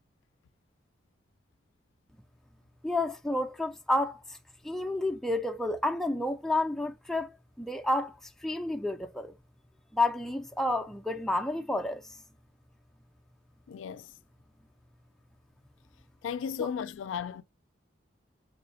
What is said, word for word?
Yes, road trips are extremely beautiful, and the no plan road trip, they are extremely beautiful. That leaves a good memory for us. Yes. Thank you so So, much for having